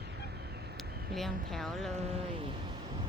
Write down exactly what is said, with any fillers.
เรียงแถวเลย